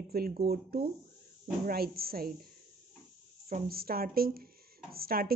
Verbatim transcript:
it will go to right side from starting starting